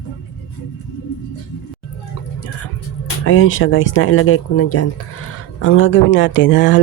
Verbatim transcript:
Ayan siya guys, nailagay ko na dyan. Ang gagawin natin,